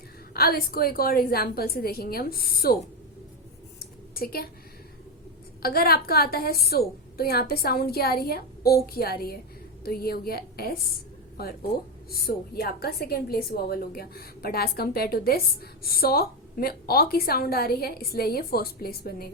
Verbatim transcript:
अब इसको एक और एग्जाम्पल से देखेंगे हम, सो, ठीक है। अगर आपका आता है सो, तो यहाँ पे साउंड क्या आ रही है, ओ की आ रही है, तो ये हो गया एस और ओ, सो, ये आपका सेकेंड प्लेस वॉवल हो गया। But as compare to this, सो में ओ की साउंड आ रही है, इसलिए ये फर्स्ट प्लेस बनेगा।